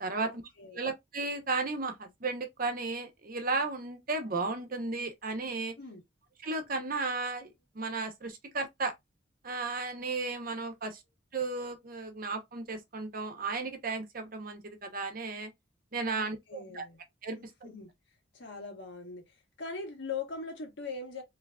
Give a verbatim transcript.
తర్వాత మా ఓకే. పిల్లలకి కానీ, మా హస్బెండ్‌కి కానీ ఇలా ఉంటే బావుంటుంది అని హ్మ్. మనుషుల కన్నా మన సృష్టికర్త ఆహ్, ని మనం ఫస్టు జ్ఞాపకం చేసుకుంటాం. ఆయనకి థాంక్స్ చెప్పడం మంచిది కదా! అని నేను అంటూ ఓకే. ఉంటానన్నమాట. నేర్పిస్తూ హుహు. ఉంటాను. చాలా బావుంది. కానీ లోకంలో చుట్టూ ఏం జ